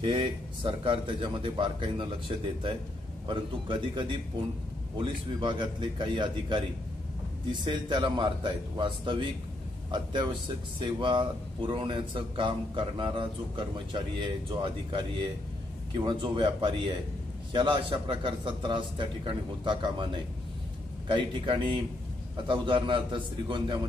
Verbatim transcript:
हे सरकार त्याच्यामध्ये बारकाईनं लक्ष देत आहे, परंतु कधी कधी पोलीस विभागातले काही अधिकारी दिसेल त्याला मारतायत. वास्तविक अत्यावश्यक सेवा पुरवण्याचं काम करणारा जो कर्मचारी आहे, जो अधिकारी आहे किंवा जो व्यापारी आहे, ह्याला अशा प्रकारचा त्रास त्या ठिकाणी होता कामा नये. काही ठिकाणी आता उदाहरणार्थ श्रीगोंद्यामध्ये